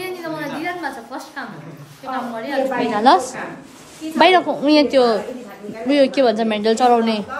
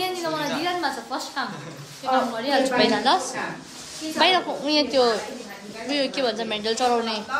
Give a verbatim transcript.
यहाँनिर मलाई दिरानमा छ फर्स्ट काम त्यो काम गरिहाल्छु पहिला ल बाहिरको उयो त्यो उयो के भन्छ मेन्डल चलाउने